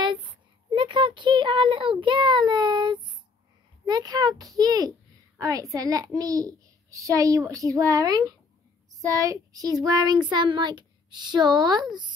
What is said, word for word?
Look how cute our little girl is. Look how cute. Alright, so let me show you what she's wearing. So she's wearing some like shorts.